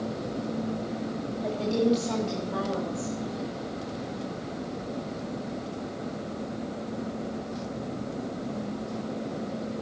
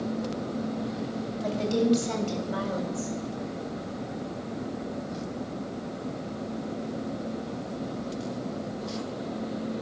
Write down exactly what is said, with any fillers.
Like the dim scent of violets.